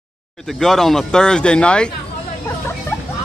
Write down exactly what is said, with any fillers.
The gut on a Thursday night.